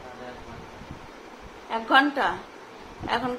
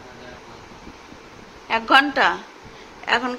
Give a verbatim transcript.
এক ঘন্টা এখন